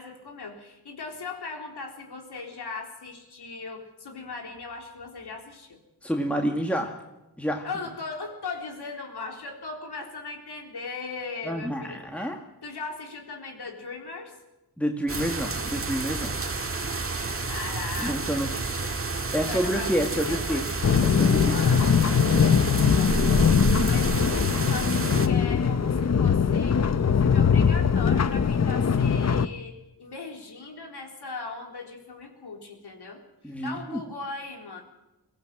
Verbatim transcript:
junto com o meu. Então, se eu perguntar se você já assistiu Submarine, eu acho que você já assistiu. Submarine já. Já. Eu não tô, eu não tô dizendo, macho, eu tô começando a entender. Uhum. Tu já assistiu também The Dreamers? The Dreamers não. The Dreamers não. Não, então não. É sobre o que? É sobre o que? Entendeu? Dá um Google aí, mano.